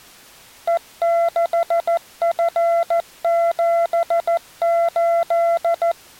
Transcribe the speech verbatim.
(no speech)